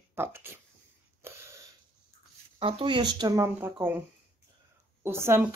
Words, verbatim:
paczki. A tu jeszcze mam taką ósemkę